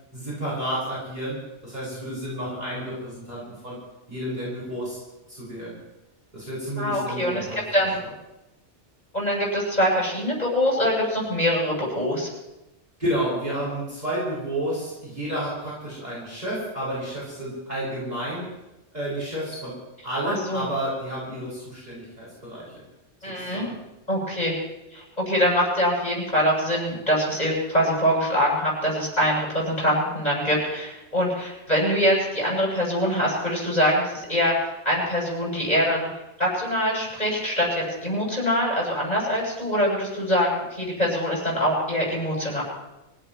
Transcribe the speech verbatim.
separat agieren. Das heißt, es würde Sinn machen, einen Repräsentanten von jedem der Büros zu wählen. Das wäre zumindest Ah, okay. Und es gibt dann und dann gibt es zwei verschiedene Büros oder gibt es noch mehrere Büros? Genau, wir haben zwei Büros. Jeder hat praktisch einen Chef, aber die Chefs sind allgemein äh, die Chefs von Ach allen, so. aber die haben ihre Zuständigkeitsbereiche sozusagen. Mhm. Okay. Okay, dann macht es ja auf jeden Fall auch Sinn, das, was ihr quasi vorgeschlagen habt, dass es einen Repräsentanten dann gibt. Und wenn du jetzt die andere Person hast, würdest du sagen, es ist eher eine Person, die eher dann rational spricht, statt jetzt emotional, also anders als du? Oder würdest du sagen, okay, die Person ist dann auch eher emotional?